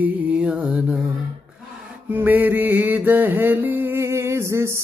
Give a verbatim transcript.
आना मेरी दहलीज़